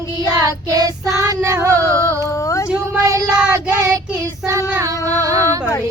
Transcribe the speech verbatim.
गिया के सन हो झूमे लागे किसनवा।